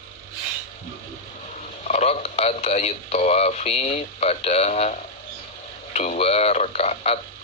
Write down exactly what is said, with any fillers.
Rakaatayut tawafi pada dua rakaat